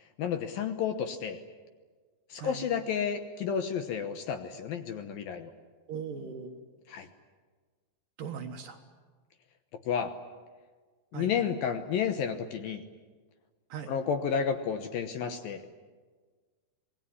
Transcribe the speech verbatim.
なので参考として、少しはい。だけ軌道修正をしたんですよね、自分の未来を。おお。はい。どうなりました？僕ははい。にねんかんにねん生の時に、はい。この航空大学校を受験しまして